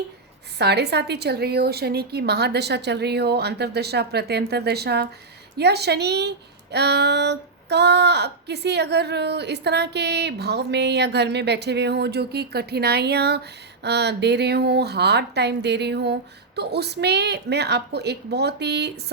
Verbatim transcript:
साढ़े साती चल रही हो, शनि की महादशा चल रही हो, अंतरदशा, प्रत्यंतर दशा, या शनि का किसी अगर इस तरह के भाव में या घर में बैठे हुए हों जो कि कठिनाइयाँ दे रहे हों, हार्ड टाइम दे रहे हों, तो उसमें मैं आपको एक बहुत ही